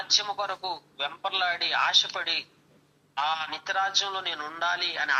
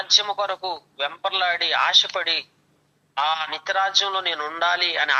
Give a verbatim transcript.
రాజ్యము కొరకు వెంపర్లాడి ఆశపడి ఆ నిత్యరాజ్యంలో నేను ఉండాలి అని